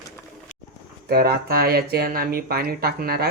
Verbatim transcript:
तर आता याच्या मी पाणी टाकणार आहे.